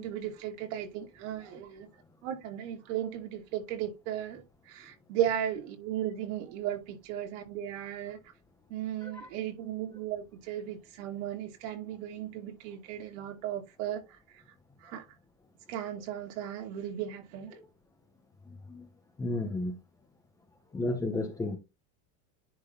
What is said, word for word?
to be reflected, I think, uh, for them, right? It's going to be reflected if uh, they are using your pictures and they are mm, editing your picture with someone. It can be going to be treated a lot of uh, ha- scams also ha- will be happened. Hmm. That's interesting.